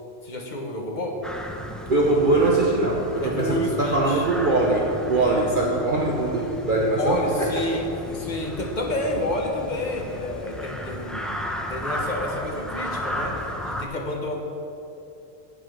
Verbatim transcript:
Você já assistiu o Eu, Robô? O Eu, Robô eu não assisti, não. Eu tô pensando que você tá falando do Wall-E. O Wall-E, sabe o Wall-E da animação? Wall-E, sim, sim. Também, o Wall-E também. Tem essa, essa mesma crítica, né? Tem que abandonar.